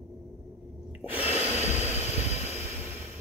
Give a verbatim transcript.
(no speech)